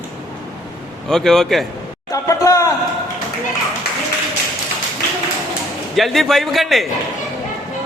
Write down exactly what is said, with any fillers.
Okay okay తప్పట్లా జల్దీ pipe కండి.